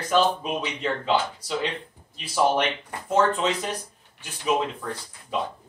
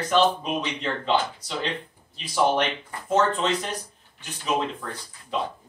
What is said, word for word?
yourself, go with your gut. So if you saw like four choices, just go with the first gut.